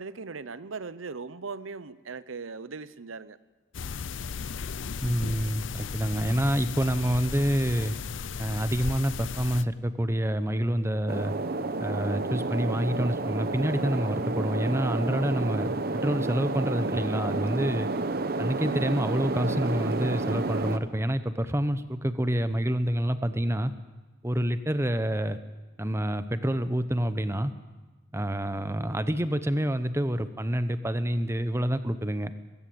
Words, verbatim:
அதுக்கு என்னுடைய நண்பர் வந்து ரொம்பவுமே எனக்கு உதவி செஞ்சாருங்க. ம். கரெக்ட்டு தாங்க. ஏன்னா, இப்போ நம்ம வந்து அ அதிகமான பெர்ஃபார்மன்ஸ் இருக்கக்கூடிய மகிழுந்த அ சூஸ் பண்ணி வாங்கிட்டோம்னு வச்சுக்கோங்களேன், பின்னாடி தான் நம்ம வருத்தப்படுவோம். ஏன்னா, அன்றாட நம்ம பெட்ரோல் செலவு பண்றது இருக்கு இல்லைங்களா? அது வந்து கண்ணுக்கே தெரியாம அவ்வளோ காசு நம்ம வந்து செலவு பண்ற மாரி இருக்கும். ஏன்னா, இப்போ பெர்ஃபார்மன்ஸ் குடுக்கக்கூடிய மகிழுந்துகள்லாம் பார்த்தீங்கன்னா, ஒரு லிட்டர் நம்ம பெட்ரோல் ஊத்துனோம் அப்படின்னா, ஆ அதிகபட்சமே வந்துட்டு ஒரு பன்னிரண்டு, பதினைந்து இவ்வளோ தான் குடுக்குதுங்க.